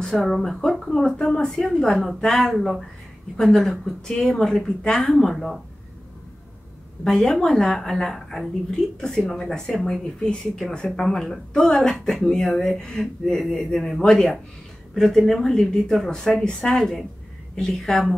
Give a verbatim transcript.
O sea, a lo mejor como lo estamos haciendo, anotarlo, y cuando lo escuchemos, repitámoslo. Vayamos a la, a la, al librito, si no me la sé, es muy difícil que no sepamos todas las técnicas de, de, de, de memoria, pero tenemos el librito Rosario y salen, elijamos